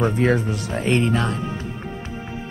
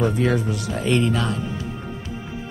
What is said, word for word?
of years was eighty-nine.